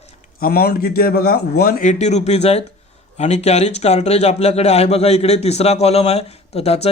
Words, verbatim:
Amount किती आहे बघा, वन एटी रुपीज आहेत. आणि कॅरेज कार्ट्रेज आपल्याकडे आहे बघा, इकडे तिसरा कॉलम आहे तर त्याचा